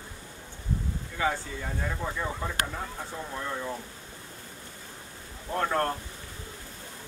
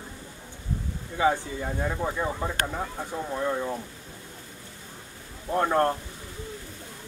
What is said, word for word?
Igasi ya nyare kwa ke opar kana aso moyo yomo. Ono